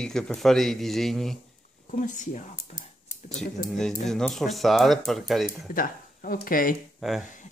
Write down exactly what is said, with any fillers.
che per fare i disegni. Come si apre? Aspetta, sì, non sforzare, per carità. Dai, ok. Eh.